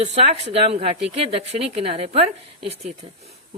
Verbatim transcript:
जो साक्ष गाम घाटी के दक्षिणी किनारे पर स्थित है।